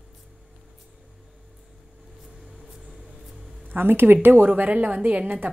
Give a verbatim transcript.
அமுக்கி விட்டு ஒரு விரல்ல வந்து எண்ணெய்